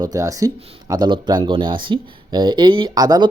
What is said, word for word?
আদালতে আসি আদালত প্রাঙ্গণে আসি এই আদালত